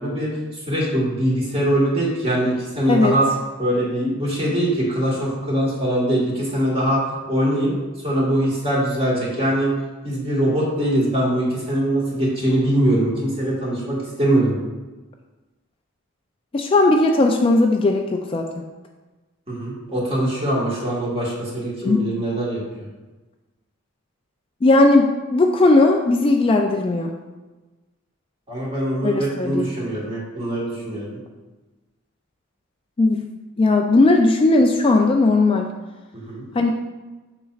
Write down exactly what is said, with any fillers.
bir süreç, bu bilgisayar oyunu değil ki yani, iki sene daha Evet. böyle bir, bu şey değil ki, Clash of Clans falan değil, iki sene daha oynayayım sonra bu hisler düzelecek yani. Biz bir robot değiliz, ben bu iki senenin nasıl geçeceğini bilmiyorum, kimseyle tanışmak istemiyorum. E şu an biriyle tanışmanıza bir gerek yok zaten. Hı hı. O tanışıyor ama şu an o başkasıyla kim bilir neler yapıyor. Yani bu konu bizi ilgilendirmiyor. Ama ben onu, Öyle hep bunu söyleyeyim. düşünüyorum, hep bunları düşünüyorum. Ya bunları düşünmeniz şu anda normal. Hı hı. Hani